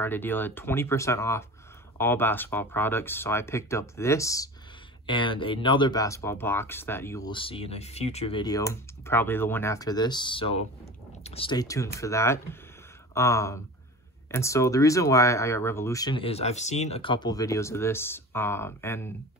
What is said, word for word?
at a deal at twenty percent off all basketball products. So I picked up this and another basketball box that you will see in a future video, probably the one after this. So stay tuned for that. Um, and so the reason why I got Revolution is I've seen a couple videos of this, um, and